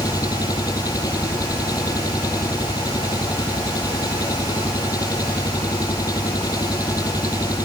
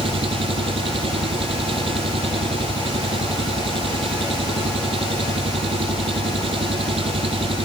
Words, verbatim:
(no speech)